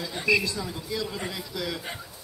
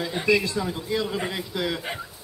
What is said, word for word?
In tegenstelling tot eerdere berichten